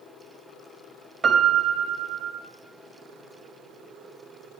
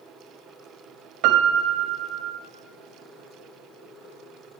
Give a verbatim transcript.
(no speech)